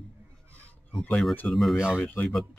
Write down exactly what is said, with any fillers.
some flavor to the movie, obviously, but